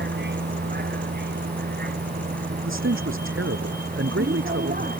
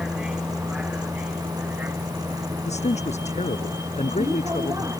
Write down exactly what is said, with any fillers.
The stench was terrible and greatly troubled me.